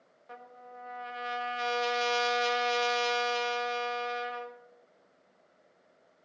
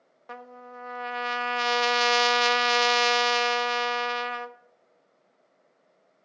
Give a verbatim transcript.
(no speech)